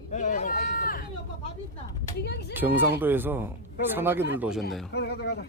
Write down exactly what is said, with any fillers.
경상도에서 산악인들도 오셨네요. 가자 가자 가자.